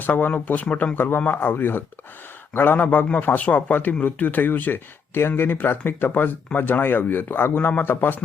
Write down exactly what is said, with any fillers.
ફસાવાનું postmortem કરવામાં આવ્યું હતું. ગળાના ભાગમાં ફાંસો આપવાથી મૃત્યુ થયું છે તે અંગેની પ્રાથમિક તપાસમાં જણાઈ આવ્યું હતું. આ ગુનામાં તપાસના